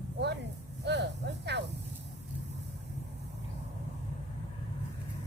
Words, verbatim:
คนเออวันเสาร์